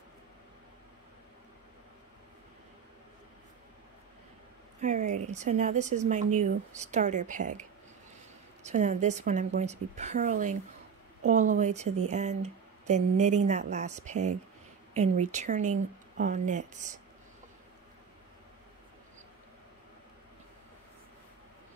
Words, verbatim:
Alrighty, so now this is my new starter peg. So now this one I'm going to be purling all the way to the end, then knitting that last peg and returning all knits.